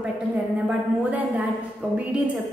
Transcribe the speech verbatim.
പെട്ടെന്ന് തരുന്നത്. But more than that obedience